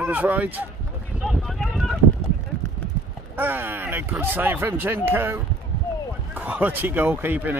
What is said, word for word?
was right. And a good save from Jenko. Quality goalkeeping.